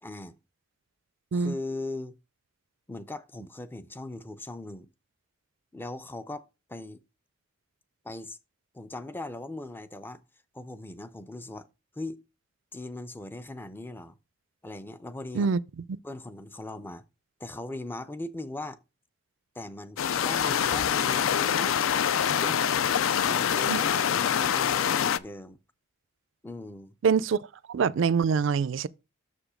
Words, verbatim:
อ่าคืออืมเหมือนกับผมเคยเห็นช่อง YouTube ช่องหนึ่งแล้วเขาก็ไปไปผมจำไม่ได้แล้วว่าเมืองอะไรแต่ว่าพอผมเห็นนะผมก็รู้สึกว่าเฮ้ยจีนมันสวยได้ขนาดนี้เหรออะไรเงี้ยแล้วพอดีแบบอืมเพื่อนคนนั้นเขาเล่ามาแต่เขารีมาร์กไว้นิดนึงว่าแต่มันด้านในด้านในเล็กๆนะมันเป็นเดิมอืม เป็นส่วนแบบในเมืองอะไรอย่างงี้ใช่